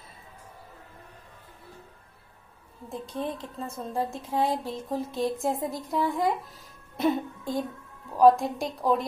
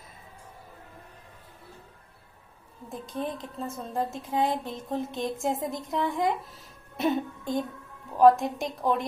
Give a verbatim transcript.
देखिए कितना सुंदर दिख रहा है, बिल्कुल केक जैसे दिख रहा है। ये ऑथेंटिक ओरियो